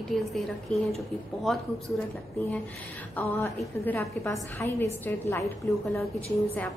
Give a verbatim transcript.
Details दे रखी हैं जो कि बहुत खूबसूरत लगती हैं। एक अगर आपके पास high waisted light blue colour की जीन्स है, आप